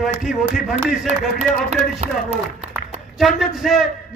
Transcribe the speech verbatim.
बैठी वो थी मंडी से गगड़िया अपडेट इच्छा हो जन्नत से